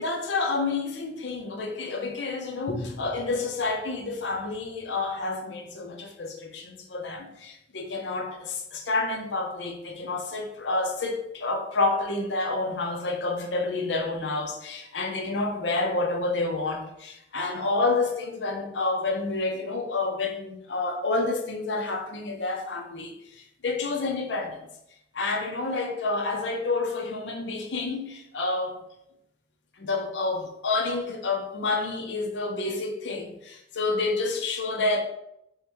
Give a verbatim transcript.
That's an amazing thing because, because you know uh, in the society the family uh, has made so much of restrictions for them. They cannot s- stand in public. They cannot sit uh, sit uh, properly in their own house, like comfortably in their own house, and they cannot wear whatever they want. And all these things when uh, when like you know uh, when uh, all these things are happening in their family, they choose independence. And you know like uh, as I told, for human being. Uh, the uh, earning uh, money is the basic thing, so they just show that